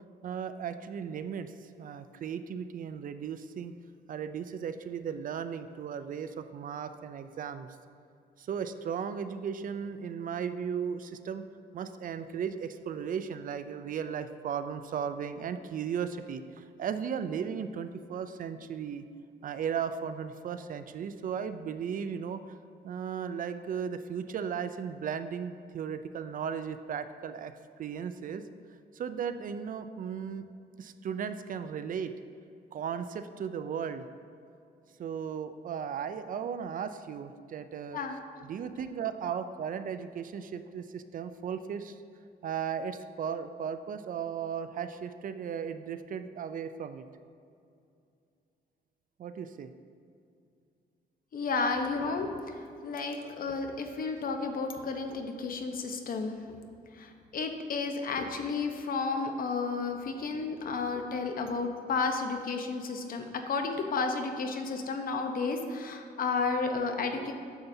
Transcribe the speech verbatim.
uh, actually limits uh, creativity and reducing uh, reduces actually the learning to a race of marks and exams. So a strong education in my view system must encourage exploration like real life problem solving and curiosity, as we are living in twenty-first century uh, era for twenty-first century. So I believe, you know, uh, like uh, the future lies in blending theoretical knowledge with practical experiences, so that you know mm, students can relate concepts to the world. So uh, I, I want to ask you that uh, do you think uh, our current education shift system fulfills uh, its pur- purpose, or has shifted uh, it drifted away from it? What do you say? Yeah, you know, like uh, if we'll talk about current education system, it is actually from uh, we can uh, tell about past education system. According to past education system nowadays, our uh, education